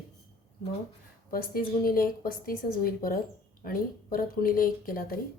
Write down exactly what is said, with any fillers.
मग पस्तीस गुणिले एक पस्तीसच होईल परत, आणि परत गुणिले एक केला तरी